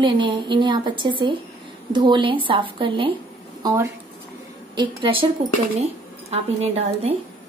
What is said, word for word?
लेने हैं, इन्हें आप अच्छे से धो लें, साफ कर लें और एक प्रेशर कुकर में आप इन्हें डाल दें।